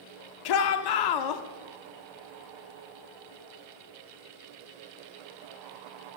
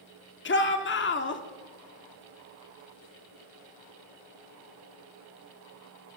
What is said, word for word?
Come on!